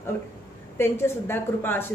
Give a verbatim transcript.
त्यांचे सुद्धा कृपा आशीर्वाद